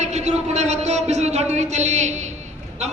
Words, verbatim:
ಕೂಡ ಇವತ್ತು ಬಿಸಿಲು ದೊಡ್ಡ ರೀತಿಯಲ್ಲಿ